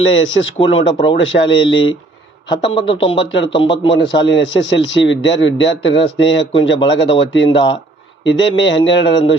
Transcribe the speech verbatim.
S S school ಮಟ್ಟ ಪ್ರೌಢಶಾಲೆಯಲ್ಲಿ ಹತ್ತೊಂಬತ್ತು ತೊಂಬತ್ತೆರಡು ತೊಂಬತ್ತ್ಮೂರನೇ ಸಾಲಿನ ಎಸ್ ಎಸ್ ಎಲ್ ಸಿ ವಿದ್ಯಾರ್ಥಿ ವಿದ್ಯಾರ್ಥಿಗಳ ಸ್ನೇಹ ಕುಂಜ ಬಳಗದ ವತಿಯಿಂದ ಇದೇ ಮೇ ಹನ್ನೆರಡರಂದು